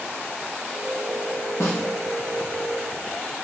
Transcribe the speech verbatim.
(no speech)